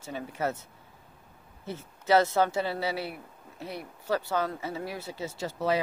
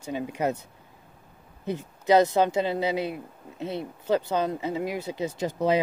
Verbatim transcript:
him because he does something and then he he flips on and the music is just blaring.